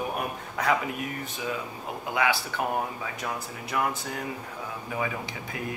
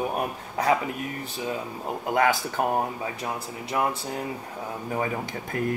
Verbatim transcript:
Um, I happen to use um, Elasticon by Johnson and Johnson. Um, no, I don't get paid.